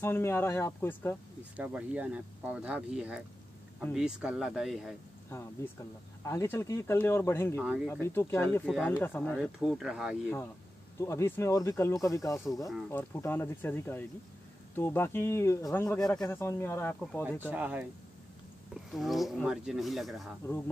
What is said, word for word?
समझ में आ रहा है आपको इसका? इसका बढ़िया है, पौधा भी है, अब बीस कल्ला दए है। हाँ बीस कल्ला, आगे चल के ये कल्ले और बढ़ेंगे। अभी तो क्या ये फुटान का समय है, फूट रहा है ये। हाँ तो अभी इसमें और भी कल्लों का विकास होगा। हाँ। और फुटान अधिक से अधिक आएगी। तो बाकी रंग वगैरह कैसे समझ में आ रहा है आपको पौधे का? अच्छा है, तो मर्ज नहीं लग रहा, रोग